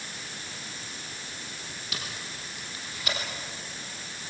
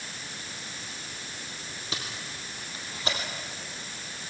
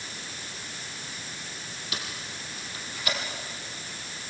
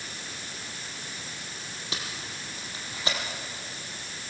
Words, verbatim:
(no speech)